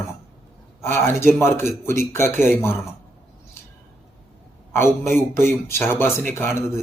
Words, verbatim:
ആ അനുജന്മാർക്ക് ഒരു ഇക്കാക്കയായി മാറണം. ആ ഉമ്മയും ഉപ്പയും ഷഹബാസിനെ കാണുന്നത്